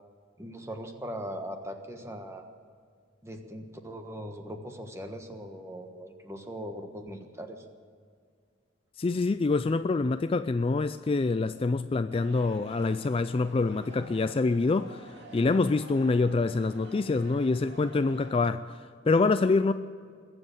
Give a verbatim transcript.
usarlos para ataques a distintos grupos sociales o incluso grupos militares. Sí, sí, sí, digo, es una problemática que no es que la estemos planteando a la ahí se va, es una problemática que ya se ha vivido y la hemos visto una y otra vez en las noticias, ¿no? Y es el cuento de nunca acabar. Pero van a salir, ¿no?